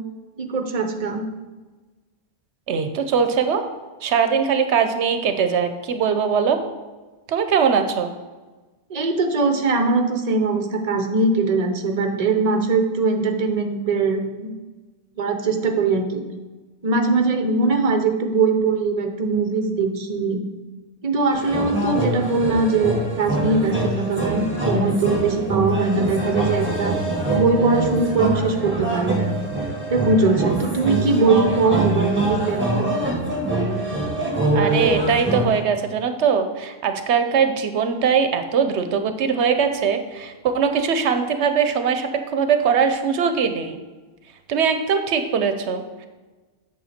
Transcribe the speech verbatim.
কি করছো আজকাল? এই তো চলছে গো। সারাদিন খালি কাজ নিয়েই কেটে যায়, কি বলবো বলো। তুমি কেমন আছো? এই তো চলছে, আমারও তো সেম অবস্থা, কাজ নিয়ে কেটে যাচ্ছে, বাট এর মাঝে একটু এন্টারটেনমেন্ট বের করার চেষ্টা করি আর কি। মাঝে মাঝে মনে হয় যে একটু বই পড়ি বা একটু মুভিজ দেখি, কিন্তু আসলে ওই তো যেটা বললাম যে কাজ নিয়ে ব্যস্ত থাকার কারণে সময় খুব বেশি পাওয়া হয় না, দেখা যায় যে একটা বই পড়া শুরু করেও শেষ করতে পারি না। এরকম চলছে। তো তুমি কি বই পড়ো বা মুভিজ দেখো? আরে এটাই তো হয়ে গেছে জানো তো। আজকালকার জীবনটাই এত দ্রুতগতির হয়ে গেছে, কোনো কিছু শান্তিভাবে সময় সাপেক্ষভাবে করার সুযোগই নেই। তুমি একদম ঠিক বলেছো।